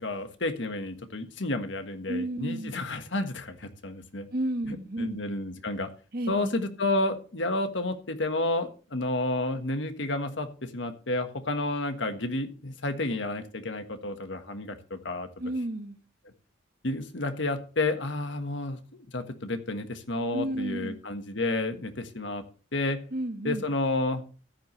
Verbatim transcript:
が、不定期の上にちょっと深夜までやるんうーで、にじん。とかさんじとかになっちゃうんですね。うん、うん。ね寝る時間が。ええ。そうすると、やろうと思ってても、あの、眠気が勝ってしまって、他のなんかぎり最低限やらなくちゃいけないこととか、歯磨きとか、ちょっうとひん。許すだけやって、ああ、もう、じゃあ、ちょっとベッドに寝てしまうおうといーん。う感じで寝てしまって、うんうで、ん。その